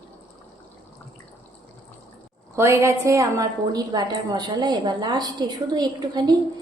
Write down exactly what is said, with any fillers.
হয়ে গেছে আমার পনির বাটার মশলা। এবার লাস্টে শুধু একটুখানি